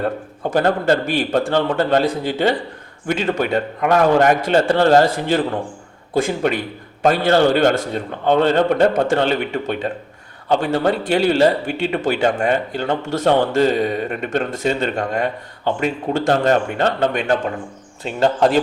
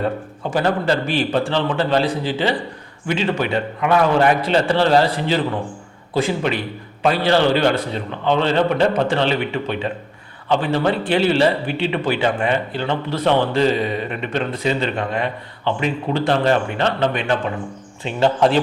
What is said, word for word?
அப்போ என்ன பண்ணிட்டார், பி பத்து நாள் மட்டும் வேலையை செஞ்சுட்டு விட்டுட்டு போயிட்டார். ஆனால் அவர் ஆக்சுவலாக எத்தனை நாள் வேலை செஞ்சுருக்கணும், கொஷின் படி பதினஞ்சு நாள் வரையும் வேலை செஞ்சுருக்கணும். அவர் என்ன பண்ணிட்டார், பத்து நாளில் விட்டு போயிட்டார். அப்போ இந்த மாதிரி கேள்வியில் விட்டுட்டு போயிட்டாங்க, இல்லைனா புதுசாக வந்து ரெண்டு பேர் வந்து சேர்ந்துருக்காங்க அப்படின்னு கொடுத்தாங்க அப்படின்னா நம்ம என்ன பண்ணணும், சரிங்களா? அது